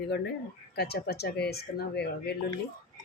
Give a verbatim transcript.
ఇదిగోండి కచ్చా పచ్చాగా వేసుకున్న వెల్లుల్లి